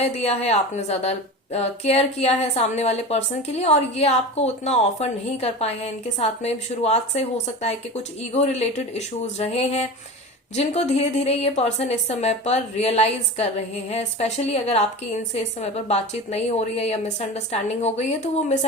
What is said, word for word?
दिया है, आपने ज्यादा केयर uh, किया है सामने वाले पर्सन के लिए और ये आपको उतना ऑफर नहीं कर पाए हैं। इनके साथ में शुरुआत से हो सकता है कि कुछ ईगो रिलेटेड इश्यूज रहे हैं जिनको धीरे धीरे ये पर्सन इस समय पर रियलाइज कर रहे हैं। स्पेशली अगर आपकी इनसे इस समय पर बातचीत नहीं हो रही है या मिसअंडरस्टैंडिंग हो गई है तो वो मिस